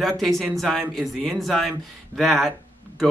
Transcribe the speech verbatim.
Reductase enzyme is the enzyme that